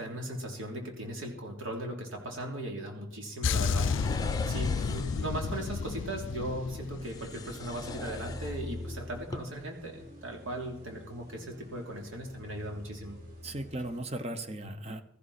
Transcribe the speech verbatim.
te da una sensación de que tienes el control de lo que está pasando y ayuda muchísimo, la verdad. Sí, nomás con esas cositas yo siento que cualquier persona va a salir adelante y pues tratar de conocer gente, tal cual, tener como que ese tipo de conexiones también ayuda muchísimo. Sí, claro, no cerrarse a, a-